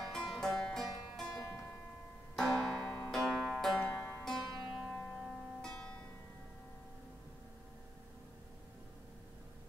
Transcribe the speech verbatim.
(no speech)